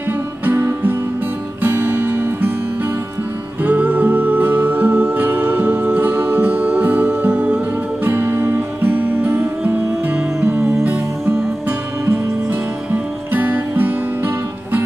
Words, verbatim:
(no speech)